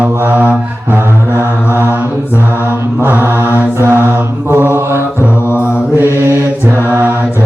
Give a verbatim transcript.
วะอะระหังสัมมาสัมพุทโธวิชชา